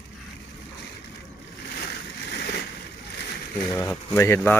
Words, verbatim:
นี่นะครับไม่เห็นว่า